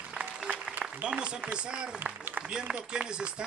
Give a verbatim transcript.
Vamos a empezar viendo quiénes están.